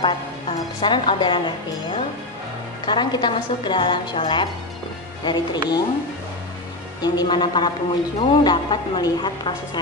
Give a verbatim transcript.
uh, pesanan orderan refill. Sekarang kita masuk ke dalam show lab dari Tri Ink, yang dimana para pengunjung dapat melihat proses